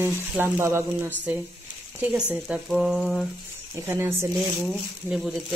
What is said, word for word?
লাম্বা বাগুন আসছে, ঠিক আছে। তারপর এখানে আছে লেবু, লেবু দেখতে